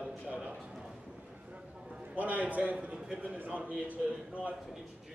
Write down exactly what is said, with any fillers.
Showed up tonight. one A is Anthony Pippin is on here tonight to introduce